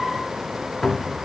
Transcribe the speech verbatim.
(no speech)